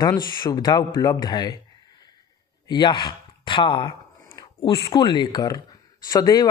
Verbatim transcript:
धन सुविधा उपलब्ध है या था, उसको लेकर सदैव